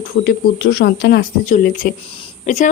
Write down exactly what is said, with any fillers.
ফুটে পুত্র সন্তান আসতে চলেছে। এছাড়াও